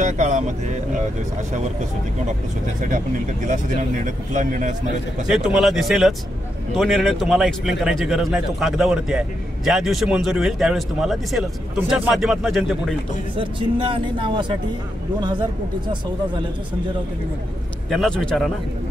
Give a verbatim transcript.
त्या काळामध्ये जे आशा वर्कर्स होते किंवा डॉक्टर्स होते त्यासाठी आपण नेमका दिलासा देणारा निर्णय कुठला निर्णय असणार आहे ते तुम्हाला दिसेलच। तो निर्णय तुम्हाला एक्सप्लेन करायची गरज नाही, तो कागदावरती आहे। ज्या दिवशी मंजुरी होईल त्यावेळेस तुम्हाला दिसेलच, तुमच्याच माध्यमातून जनतेपुढे येईल तो। सर, चिन्ह आणि नावासाठी दोन हजार कोटीचा सौदा झाल्याचं संजय राऊत यांनी म्हटलं, त्यांनाच विचारा ना।